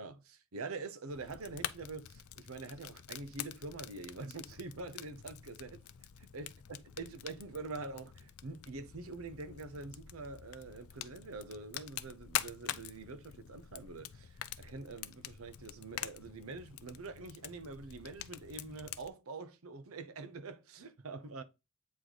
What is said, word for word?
Ja. ja, der ist, also der hat ja ein Händchen, aber ich meine, der hat ja auch eigentlich jede Firma, die er jeweils betrieben hat, in den Sand gesetzt. Entsprechend würde man halt auch jetzt nicht unbedingt denken, dass er ein super äh, Präsident wäre, also dass er, dass er die Wirtschaft jetzt antreiben würde. Er kennt, er wird wahrscheinlich das, also die Management, man würde eigentlich annehmen, er würde die Management-Ebene aufbauschen ohne Ende, aber